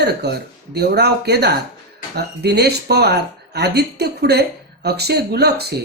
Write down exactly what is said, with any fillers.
कर, देवराव केदार, दिनेश पवार, आदित्य खुडे, अक्षय गुलक्षे,